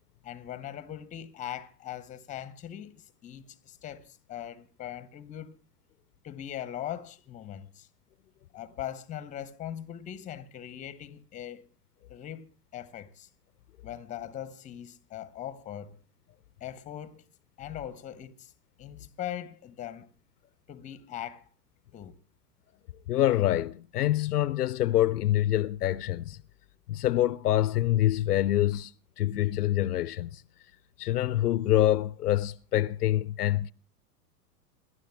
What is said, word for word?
and vulnerability act as a sanctuary each steps and contribute to be a large moments, uh, personal responsibilities and creating a rip effects when the other sees uh, offered efforts and also it's inspired them to be act too. You are right. And it's not just about individual actions, it's about passing these values to future generations. Children who grow up respecting and